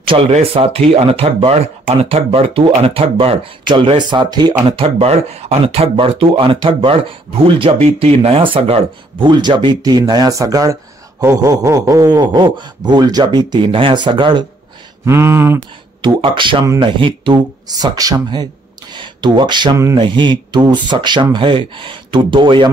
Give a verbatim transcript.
चल रे साथी अनथक बढ़, अनथक बढ़ तू अनथक बढ़। चल रे साथी अनथक बढ़, अनथक बढ़ तू अनथक बढ़। भूल जबीती नया सगड़, भूल जबीती नया सगड़। हो हो हो हो हो भूल जबीती नया सगड़। हम्म तू अक्षम नहीं तू सक्षम है, तू अक्षम नहीं तू सक्षम है। तू दो